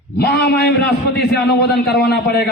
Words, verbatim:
महामहिम राष्ट्रपति से अनुमोदन करवाना पड़ेगा।